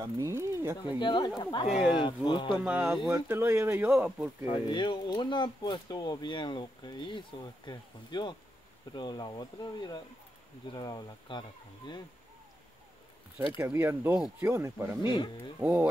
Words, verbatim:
A mí, ya que yo, como que el gusto más fuerte lo llevé yo, porque... Allí una pues estuvo bien lo que hizo, es que escondió, pero la otra hubiera, hubiera dado la cara también. O sea que habían dos opciones para mí. Sí. O